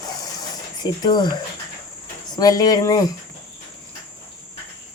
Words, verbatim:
സിത്തു smell വരുന്നു.